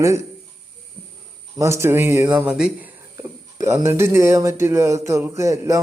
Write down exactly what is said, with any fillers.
Must ചെയ്താൽ മതി. എന്നിട്ടും ചെയ്യാൻ പറ്റില്ലാത്തവർക്ക് എല്ലാം